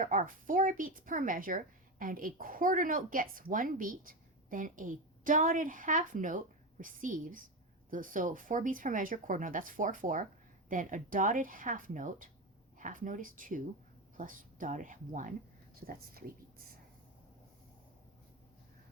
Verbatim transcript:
there are four beats per measure and a quarter note gets one beat, then a dotted half note receives, so four beats per measure, quarter note, that's four, four, then a dotted half note, half note is two, plus dotted one, so that's three beats.